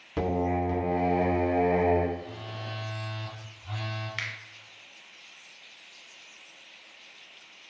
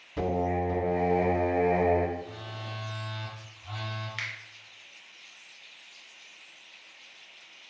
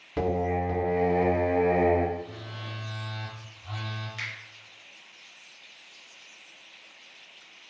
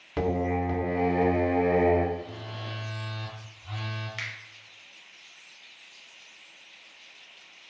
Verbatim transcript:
(no speech)